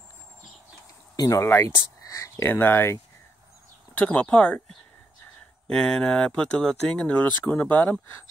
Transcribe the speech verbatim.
you know, lights. And I took them apart and I uh, put the little thing and the little screw in the bottom.